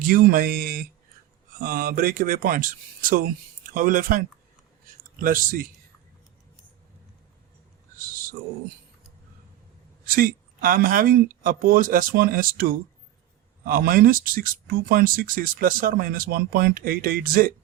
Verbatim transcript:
give my uh, breakaway points. So how will I find? Let's see. So see, I'm having a poles S one, S two. Uh, minus two point six is plus or minus one point eight eight Z.